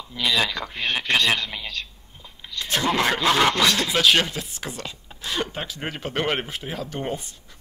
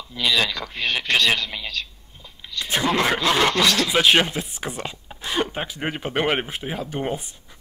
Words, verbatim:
Нельзя никак пиджель изменить. Зачем ты это сказал? Так люди подумали бы, что я одумался.